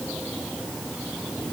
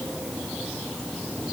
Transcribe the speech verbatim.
(no speech)